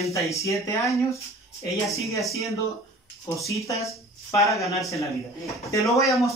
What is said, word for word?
treinta y siete años, ella sigue haciendo cositas para ganarse la vida. Te lo voy a mostrar.